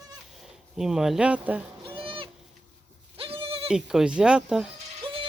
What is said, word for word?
І малята, і козята.